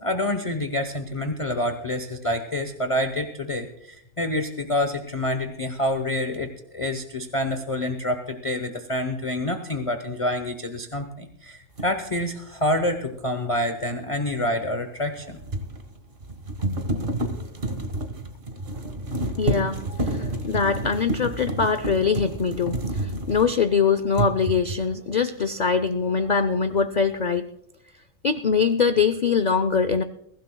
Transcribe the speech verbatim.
I don't usually get sentimental about places like this, but I did today. Maybe it's because it reminded me how rare it is to spend a full interrupted day with a friend doing nothing but enjoying each other's company. That feels harder to come by than any ride or attraction. Yeah, that uninterrupted part really hit me too. No schedules, no obligations, just deciding moment by moment what felt right. It made the day feel longer in a